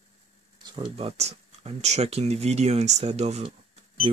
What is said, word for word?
Sorry, but I'm checking the video instead of